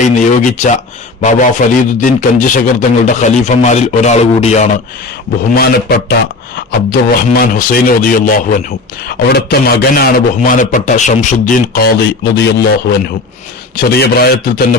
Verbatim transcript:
നിയോഗിച്ച ബാബ ഫരീദുദ്ദീൻ കഞ്ചശേഖർ തങ്ങളുടെ ഖലീഫമാരിൽ ഒരാൾ കൂടിയാണ് ബഹുമാനപ്പെട്ട അബ്ദുറഹ്മാൻ ഹുസൈൻ റളിയല്ലാഹു അൻഹു. അവിടുത്തെ മകനാണ് ബഹുമാനപ്പെട്ട ഷംസുദ്ദീൻ ഖാദി റളിയല്ലാഹു അൻഹു. ചെറിയ പ്രായത്തിൽ തന്നെ